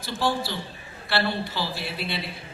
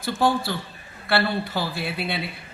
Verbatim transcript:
chú bao chú căn hùng thọ về thì ngay